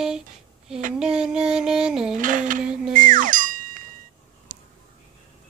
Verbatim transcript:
na na na na na na.